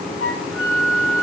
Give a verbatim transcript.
(no speech)